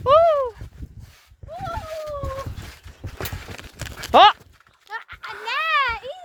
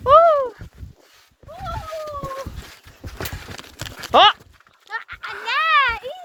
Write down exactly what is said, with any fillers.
Woo! Oh!